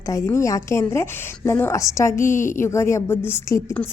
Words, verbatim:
ಇದ್ದೀನಿ. ಯಾಕೆ ಅಂದರೆ ನಾನು ಅಷ್ಟಾಗಿ ಯುಗಾದಿ ಹಬ್ಬದ ಕ್ಲಿಪ್ಪಿಂಗ್ಸ್